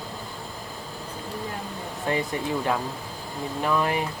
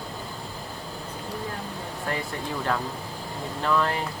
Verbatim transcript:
ใส่ซีอิ๊วดำนิดหน่อย